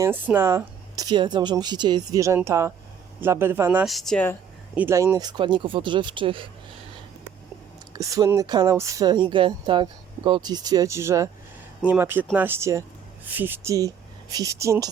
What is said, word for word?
mięsna. Twierdzą, że musicie jeść zwierzęta dla B dwanaście i dla innych składników odżywczych. Słynny kanał Sferige, tak? Goldie stwierdzi, że nie ma piętnaście, piętnaście, piętnaście czy